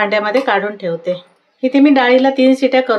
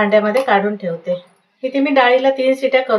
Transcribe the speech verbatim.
भांड्यामध्ये काढून ठेवते. इथे मी डाळीला तीन शिट्या